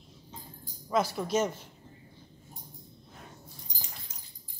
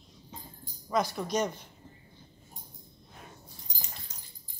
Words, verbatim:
Roscoe, give.